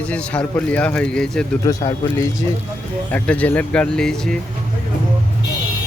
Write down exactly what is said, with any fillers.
SERP লিয়া হয়ে গেছে, দুটো সার্প লিয়েছি, একটা জেলেট গার্ড লিয়েছি।